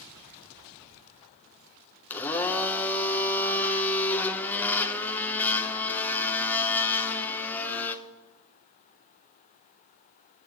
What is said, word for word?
(no speech)